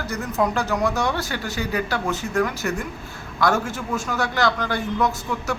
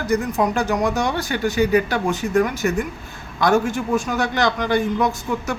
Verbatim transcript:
যেদিন ফর্মটা জমা দেওয়া হবে সেটা সেই ডেটটা বসিয়ে দেবেন সেদিন। আরও কিছু প্রশ্ন থাকলে আপনারা ইনবক্স করতে